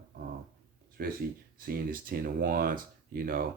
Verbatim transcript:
Um, especially seeing this Ten of Wands, you know,